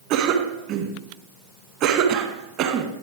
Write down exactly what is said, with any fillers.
(no speech)